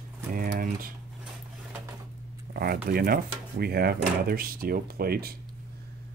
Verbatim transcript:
And oddly enough, we have another steel plate